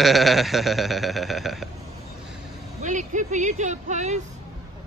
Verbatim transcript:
Willie Cooper, you do a pose.